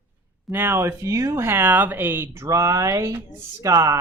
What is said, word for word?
Now, if you have a dry sky,